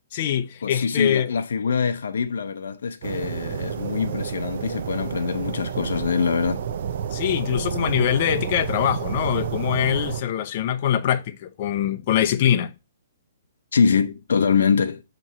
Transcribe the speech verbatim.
Sí, Pues sí, sí, la, la este, figura de Habib, la verdad es que es muy impresionante y se pueden aprender muchas cosas de él, la verdad. sí, incluso como a nivel de ética de trabajo, ¿no? De cómo él se relaciona con la práctica, con, con la disciplina. Sí, sí, totalmente.